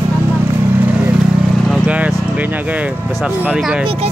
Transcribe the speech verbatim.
Oh guys, B-nya guys besar sekali guys.